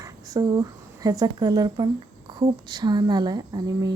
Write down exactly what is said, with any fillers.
so ह्याचा colour पण खूप छान आला आहे आणि मी